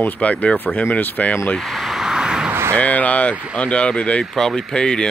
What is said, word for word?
was back there for him and his family, and I undoubtedly they probably paid him